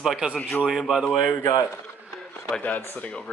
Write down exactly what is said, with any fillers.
My cousin Julian, by the way. We got my dad sitting over